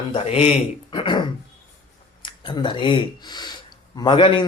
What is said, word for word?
ಅಂದರೆ ಅಂದರೆ ಮಗನಿಂದ